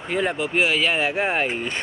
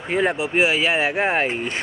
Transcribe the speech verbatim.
Phía là cổ piêu ra là cái